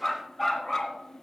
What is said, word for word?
(no speech)